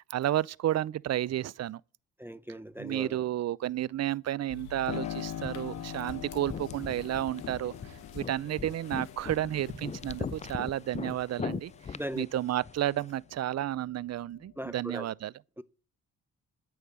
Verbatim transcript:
అలవరుచుకోవడానికి try జేస్తాను. Thank you అండి. మీరు ధన్యవాదాలు. ఒక నిర్ణయం పైన ఎంత ఆలోచిస్తారో, శాంతి కోల్పోకుండా ఎలా ఉంటారో, వీటన్నిటిని నాకు కూడా నేర్పించినందుకు చాలా ధన్యవాదాలండి. ధన్య మీతో మాట్లాడడం నాకు చాలా ఆనందంగా ఉంది. నాకు కూడా. ధన్యవాదాలు.